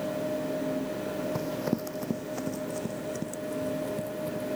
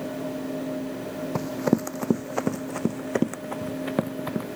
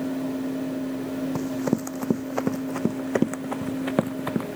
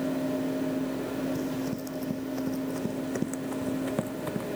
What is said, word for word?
(no speech)